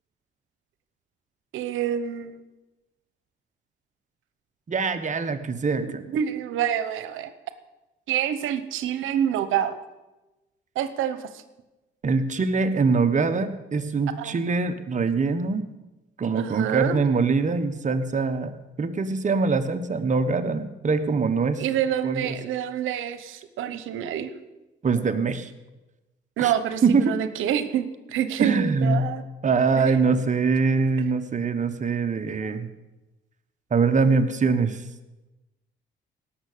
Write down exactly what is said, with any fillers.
Em, Ya, ya, la que sea. ca- Vaya, vaya, vaya. ¿Qué es el chile en nogada? Está bien fácil. El chile en nogada es un chile relleno, como con carne Ajá. molida y salsa, creo que así se llama la salsa, nogada, ¿no? Trae como ¿Y nuez de o dónde, algo así. de dónde es originario? Pues de México. No, pero sí, pero ¿de qué? ¿De qué lugar? Ay, no sé, no sé, no sé de... A ver, dame opciones.